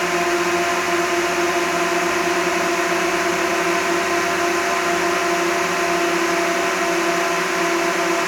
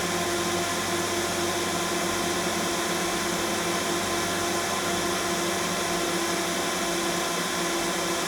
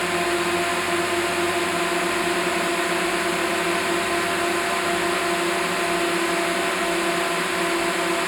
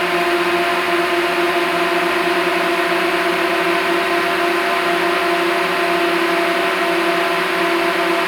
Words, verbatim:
(no speech)